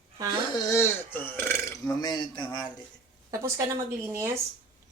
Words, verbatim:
Ha? Mamaya na tanghali. Tapos ka na maglinis?